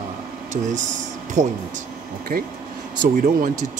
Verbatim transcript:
to this point, okay? So we don't want it